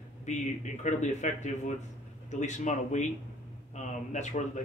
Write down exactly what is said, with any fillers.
be incredibly effective with the least amount of weight. Um, that's where like